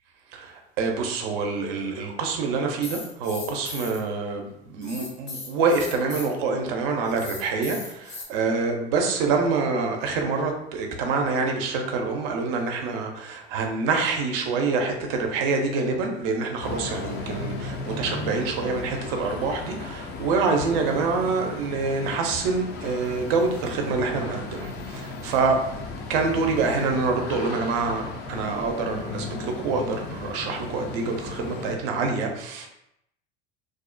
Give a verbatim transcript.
آآ بُص، هو ال ال القسم اللي أنا فيه ده هو قسم م م واقف تمامًا وقائم تمامًا على الربحية. آآ بس لمّا آخر مرّة ات اجتمعنا يعني بالشركة الأم قالوا لنا إن إحنا هننحّي شوية حتّة الربحية دي جانبًا، لإن إحنا خلاص يعني يمكن متشبعين شوية من حتّة الأرباح دي، وعايزين يا جماعة ن نحسّن آآ جودة الخدمة اللي إحنا بنقدّمها. فكان دوري بقى هنا إن أنا أرُد أقول لهم: "يا جماعة أنا أقدر أثبت لكم وأقدر أشرح لكم قد إيه جودة الخدمة بتاعتنا عالية."